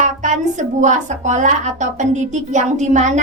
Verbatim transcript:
akan sebuah sekolah atau pendidik yang dimana